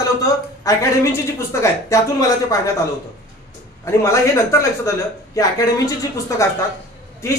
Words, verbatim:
आलं होतं अकॅडमीची जी पुस्तकं आहेत त्यातून मला ते पाहण्यात आलं होतं आणि मला हे नंतर लक्षात आलं की अकॅडमीची जी पुस्तकं असतात ती